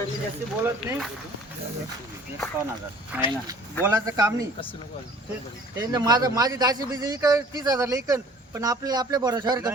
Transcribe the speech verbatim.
जास्त बोलत नाही, नाही ना बोलायचं काम नाही. ते माझं माझी दाशी बिजी तीस हजार इकन, पण आपल्या आपल्या भरोश्यावर